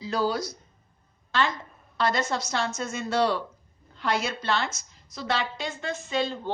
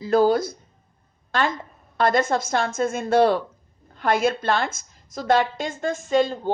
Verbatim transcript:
lows and other substances in the higher plants. So that is the cell wall.